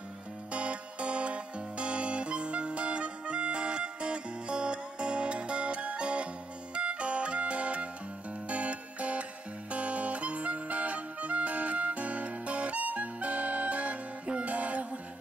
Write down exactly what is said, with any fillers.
(no speech)